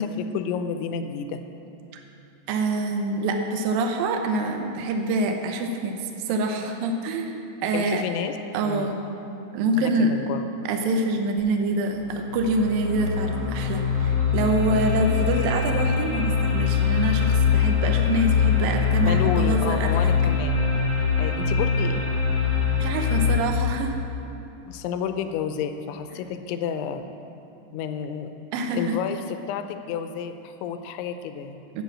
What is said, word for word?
تسافري كل يوم مدينة جديدة؟ آمم، لأ بصراحة أنا باحب أشوف ناس بصراحة بتحبي آآ، تشوفي ناس؟ إمم. آه، ممكن أنا كمان برضه. أسافر مدينة جديدة كل يوم مدينة جديدة فعلًا أحلى، لو لو فضلت قاعدة لوحدي ما باستحملش، لإن أنا شخص باحب أشوف ناس، باحب أجتمع، باحب ملول أهزر، آه، وأنا أضحك. كمان. أ أنتِ برج إيه؟ مش عارفة صراحة. أصل أنا برج الجوزاء، فحسيتِك كده من الvibes بتاعتِك جوزاء، حوت، حاجة كده يعني.